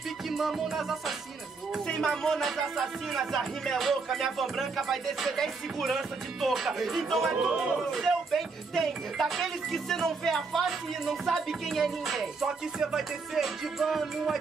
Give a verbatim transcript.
Fique mamonas assassinas. Oh. Sem mamonas assassinas, a rima é louca. Minha van branca vai descer dez segurança de touca. Então é tudo pro seu bem. Tem daqueles que cê não vê a face e não sabe quem é ninguém. Só que cê vai descer de van numa